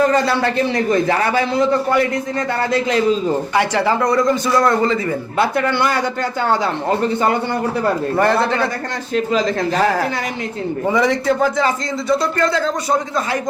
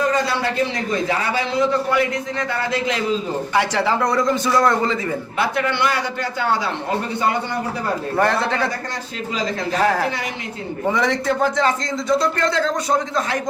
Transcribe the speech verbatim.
দামটা কেমনে কই যারা ভাই মূলত কোয়ালিটি চিনে তারা দেখলেই বুঝবো। আচ্ছা দামটা ওরকম ছোট ভাবে বলে দিবেন। বাচ্চাটা নয় হাজার টাকা চাওয়া দাম, অল্প কিছু আলোচনা করতে পারবে। নয় হাজার টাকা দেখেন আর শেপগুলো দেখেন, যারা চিনেন এমনি চিনবে। বন্ধুরা দেখতে পাচ্ছেন আজকে কিন্তু যত পেয়ার দেখাবো সবই কিন্তু হাই